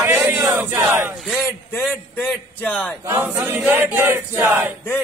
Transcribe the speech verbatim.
Date date date चाय counselling date चाय।